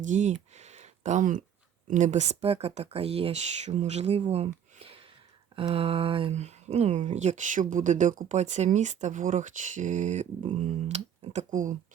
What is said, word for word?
Ді, там небезпека така є, що, можливо, а, ну, якщо буде деокупація міста, ворог чи м, таку